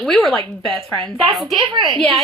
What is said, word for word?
We were like best friends. That's though. different. Yeah.